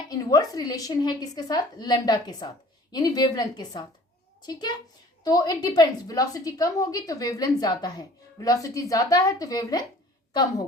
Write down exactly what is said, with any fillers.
Inverse relation है किसके साथ, लैम्डा के साथ, यानी वेवलेंथ के साथ, ठीक है। तो इट डिपेंड्स, वेलोसिटी कम होगी तो वेवलेंथ ज्यादा है, वेलोसिटी ज्यादा है तो वेवलेंथ कम होगी।